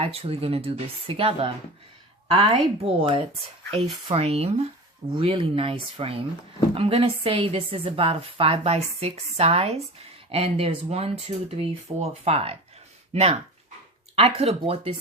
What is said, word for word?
actually going to do this together. I bought a frame, really nice frame. I'm going to say this is about a five by six size. And there's one, two, three, four, five. Now, I could have bought this